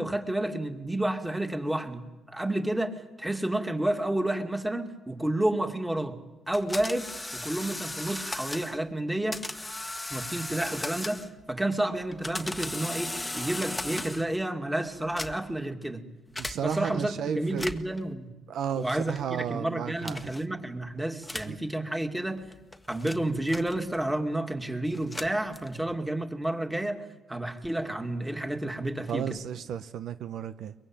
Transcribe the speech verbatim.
لو خدت بالك ان دي اللحظه الوحيده كان لوحده، قبل كده تحس ان هو كان بيوقف اول واحد مثلا وكلهم واقفين وراه، او واقف وكلهم مثلا في النص حواليه وحاجات من دي ماسكين سلاح والكلام ده، فكان صعب يعني انت فاهم فكره ان هو ايه يجيب لك هي كانت تلاقيها مالهاش صراحه قفله غير كده. الصراحه مسلسل جميل جدا. اه وعايز احكي لك المره الجايه لما اكلمك عن احداث يعني في كام حاجه كده حبيتهم في جيمي لانستر على الرغم ان هو كان شرير وبتاع، فان شاء الله لما اكلمك المره الجايه هبقى احكي لك عن ايه الحاجات اللي حبيتها فيه كده. خلاص قشطه، استناك المره الجايه.